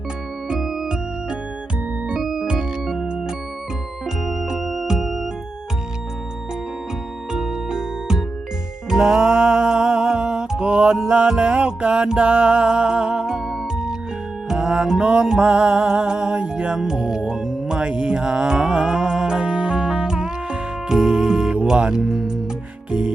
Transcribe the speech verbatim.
ลาก่อนลาแล้วการดาห่างน้องมายังห่วงไม่หายกี่วันกี่